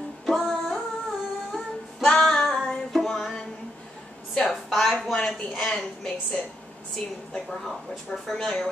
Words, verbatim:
one, five, one. So five, one at the end makes it seem like we're home, which we're familiar with.